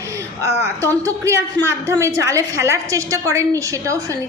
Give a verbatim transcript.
তন্ত্রক্রিয়ার মাধ্যমে জালে ফেলার চেষ্টা করেননি, সেটাও শনি